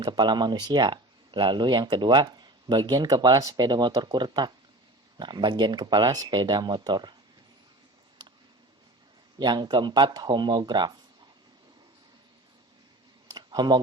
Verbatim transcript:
kepala manusia. Lalu yang kedua, bagian kepala sepeda motor kurtak. Nah, bagian kepala sepeda motor. Yang keempat, homograf. Homograf